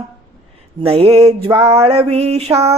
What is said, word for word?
नये ज्वाळवी शा